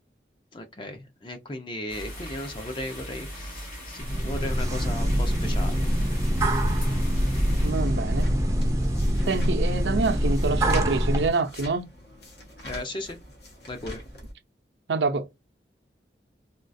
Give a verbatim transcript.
Ok, e quindi, quindi non so, vorrei, vorrei, sì, vorrei una cosa un po' speciale. Va bene. Senti, eh, dammi un attimo l'asciugatrice, mi dai un attimo? Eh, sì, sì, vai pure. A dopo.